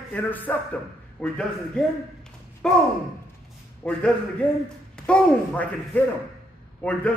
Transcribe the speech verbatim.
intercept him. Or he does it again, boom. Or he does it again, boom, I can hit him. Or he does